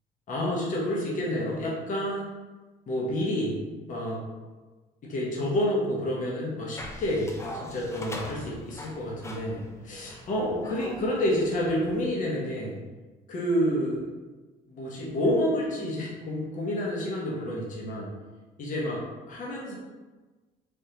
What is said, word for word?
아 진짜 그럴 수 있겠네요. 약간 뭐 미리 막 이렇게 적어 놓고 그러면은 막 쉽게 진짜 더 할 수 있을 것 같은데 어 그리 그런데 이제 제가 늘 고민이 되는 게 그 뭐지 뭐 먹을지 이제 고 고민하는 시간도 물론 있지만 이제 막 하면서